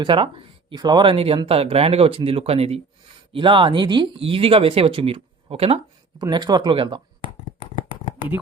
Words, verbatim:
చూసారా ఈ ఫ్లవర్ అనేది ఎంత గ్రాండ్గా వచ్చింది లుక్ అనేది. ఇలా అనేది ఈజీగా వేసేయవచ్చు మీరు. ఓకేనా, ఇప్పుడు నెక్స్ట్ వర్క్లోకి వెళ్దాం. ఇది